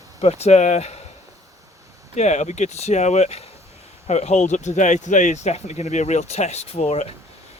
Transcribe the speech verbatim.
But uh, yeah, it'll be good to see how it how it holds up today. Today is definitely going to be a real test for it.